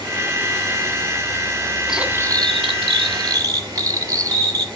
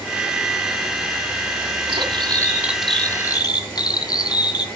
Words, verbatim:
(no speech)